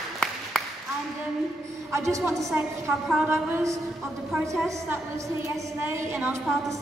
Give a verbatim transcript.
And um, I just want to say how proud I was of the protest that was here yesterday, and I was proud to